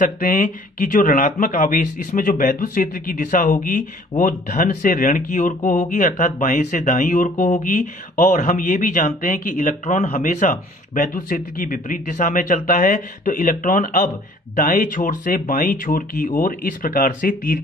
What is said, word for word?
सकते हैं कि जो ऋणात्मक आवेश, इसमें जो वैद्युत क्षेत्र की दिशा होगी वो धन से ऋण की ओर को होगी, अर्थात बाएं से दाईं ओर को होगी। और हम ये भी जानते हैं कि इलेक्ट्रॉन हमेशा वैद्युत क्षेत्र की विपरीत दिशा में चलता है, तो इलेक्ट्रॉन अब दाएं छोर से बाईं छोर की ओर इस प्रकार से तीर